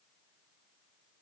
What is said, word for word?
(no speech)